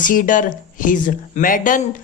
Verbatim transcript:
consider his maiden